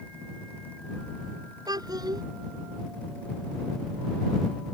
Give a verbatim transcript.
Daddy.